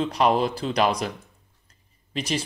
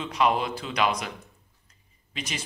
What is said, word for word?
to the power two thousand, which is